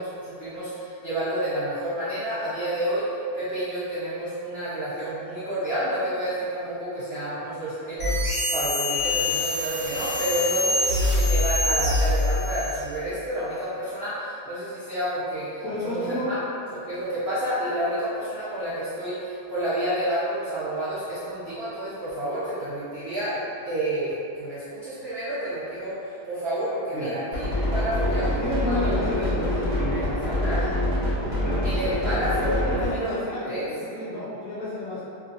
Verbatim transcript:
supimos llevarlo de la mejor manera. A día de hoy, Pepe y yo tenemos una relación muy cordial. No te voy a decir tampoco que seamos los primos favoritos del mundo, claro que no, pero no hemos tenido que llegar a la vía legal para resolver esto. La única persona, no sé si sea porque somos hermanos o qué es lo que pasa, y la única persona con la que estoy por la vía legal con los abogados es contigo. Entonces, por favor, te permitiría eh, que me escuches primero, te lo pido, por favor, porque mira, aquí para lo que